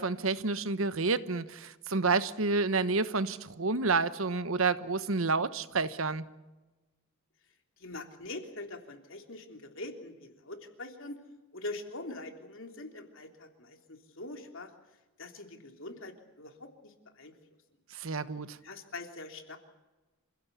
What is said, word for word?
von technischen Geräten, zum Beispiel in der Nähe von Stromleitungen oder großen Lautsprechern. Die Magnetfelder von technischen Geräten wie Lautsprechern oder Stromleitungen sind im Alltag meistens so schwach, dass sie die Gesundheit überhaupt nicht beeinflussen. Sehr gut. Erst bei sehr stark